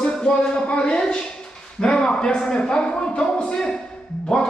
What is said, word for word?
Você cola na parede, né, uma peça metálica, ou então você bota